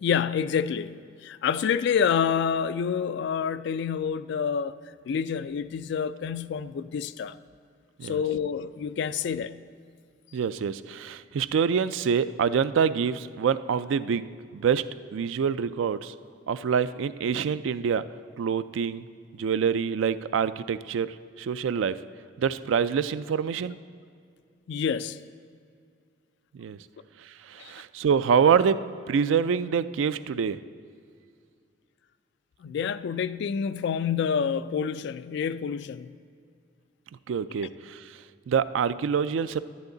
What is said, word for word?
Yeah, exactly. Absolutely. Uh, you are telling about the religion. It is uh, comes from Buddhist, uh, Yes. so you can say that. Yes, yes. Historians say Ajanta gives one of the big, best visual records of life in ancient India clothing, jewelry, like architecture, social life. That's priceless information. Yes. Yes. So, how are they preserving the caves today? They are protecting from the pollution, air pollution. Okay, okay. The archaeological